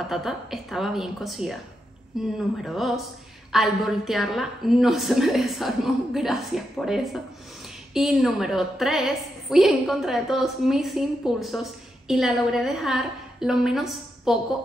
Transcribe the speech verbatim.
La patata estaba bien cocida. Número dos, al voltearla no se me desarmó, gracias por eso. Y número tres, fui en contra de todos mis impulsos y la logré dejar lo menos poco